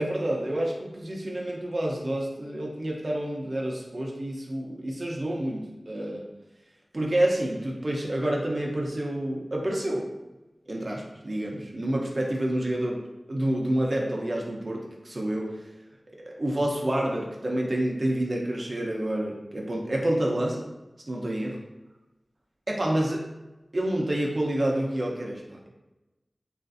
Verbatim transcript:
É verdade, eu acho que o posicionamento do base Dost, ele tinha que estar onde era suposto e isso, isso ajudou muito. Uh, porque é assim, tu depois, agora também apareceu, apareceu, entre aspas, digamos, numa perspectiva de um jogador, do, de um adepto, aliás, do Porto, que sou eu, o vosso Arder, que também tem, tem vindo a crescer agora, que é ponta, é ponta de lança, se não estou em erro. É pá, mas ele não tem a qualidade do Gyökeres, pá.